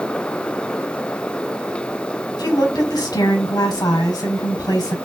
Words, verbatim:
She looked at the staring glass eyes and complacent